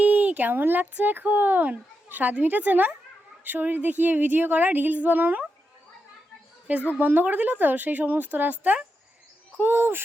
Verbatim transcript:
কেমন লাগছে এখন? স্বাদ মিটেছে না? শরীর দেখিয়ে ভিডিও করা, রিলস বানানো। ফেসবুক বন্ধ করে দিল তো সেই সমস্ত রাস্তা। খুব